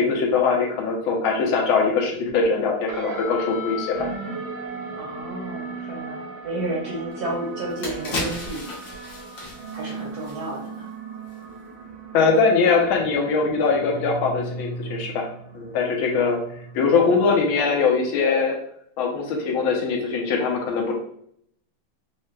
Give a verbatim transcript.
咨询的话，你可能总还是想找一个实体的人聊天，可能会更舒服一些吧。哦，是的，人与人之间交交际的问题还是很重要的。呃，但你也要看你有没有遇到一个比较好的心理咨询师吧。嗯，但是这个，比如说工作里面有一些呃公司提供的心理咨询，其实他们可能不。